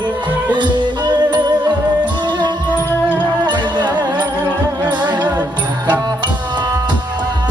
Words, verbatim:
ครับ